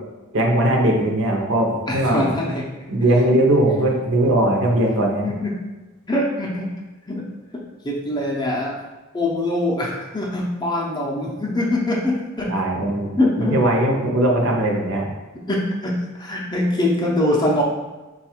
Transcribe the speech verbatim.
yang mana adiknya kok nhưng màเลี้ยงเลี้ยงลูกเพื่อนเลี้ยงรอให้เลี้ยงก่อนเนี่ยคิดเลยเนี่ยอุ้มลูกป้อนนมตายมันจะไว้กูเรามาทำอะไรแบบเนี้ยคิดก็ดูสนุก